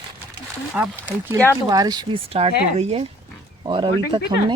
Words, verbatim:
अब हल्की हल्की बारिश भी स्टार्ट हो गई है और अभी तक हमने